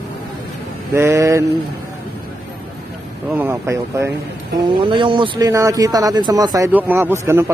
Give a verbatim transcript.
Then, oh, mga okay-okay. Kung ano yung mostly na nakita natin sa mga sidewalk mga boss, ganun pa